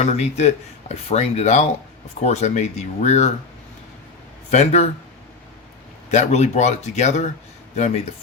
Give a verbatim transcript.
underneath it. I framed it out. Of course, I made the rear fender. That really brought it together. Then I made the